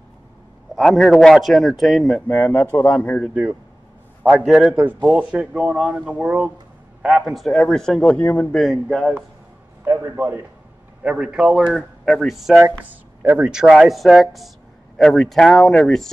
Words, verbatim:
I'm here to watch entertainment, man. That's what I'm here to do. I get it. There's bullshit going on in the world. Happens to every single human being, guys. Everybody. Every color, every sex, every tri-sex, every town, every city.